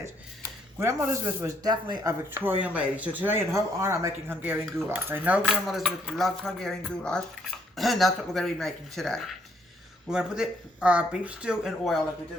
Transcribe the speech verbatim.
Grandma Elizabeth was definitely a Victorian lady. So today in her honor, I'm making Hungarian goulash. I know Grandma Elizabeth loves Hungarian goulash, and that's what we're going to be making today. We're going to put the uh, beef stew in oil like we did